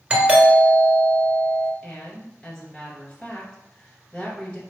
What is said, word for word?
And, as a matter of fact, that re